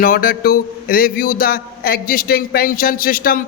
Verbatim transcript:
in order to review the existing pension system